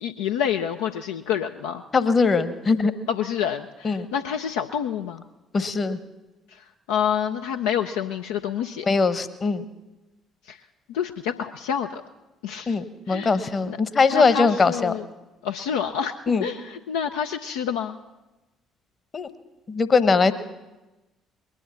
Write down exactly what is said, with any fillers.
一一类人或者是一个人吗？它不是人。啊，不是人。嗯，那它是小动物吗？不是。呃，那它没有生命，是个东西。没有，嗯。就是比较搞笑的。嗯，蛮搞笑的，你猜出来就很搞笑。哦，是吗？嗯。那它是吃的吗？嗯，如果拿来